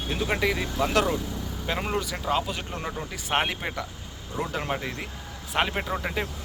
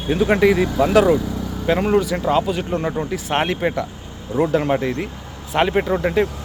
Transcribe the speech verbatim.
ఎందుకంటే ఇది Bandar road, Penamaluru centre ఆపోజిట్లో ఉన్నటువంటి సాలిపేట రోడ్ అనమాట. ఇది సాలిపేట రోడ్ అంటే